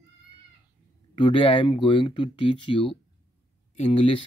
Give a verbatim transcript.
Today I am going to teach you English